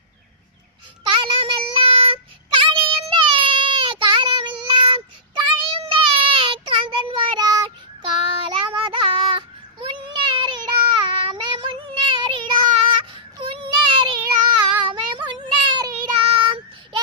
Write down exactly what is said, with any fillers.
കാലമെല്ലാം കഴിയുന്നേ കാലമെല്ലാം കഴിയുന്നേ കാന്തൻ വരാൻ കാലമതാ മുന്നേറിടാമേ മുന്നേറിടാം മുന്നേറിടാമേ മുന്നേറിടാം